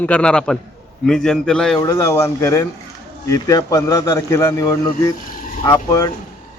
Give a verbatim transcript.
करणार आपण? मी जनतेला एवढंच आवाहन करेन, येत्या पंधरा तारखेला निवडणुकीत आपण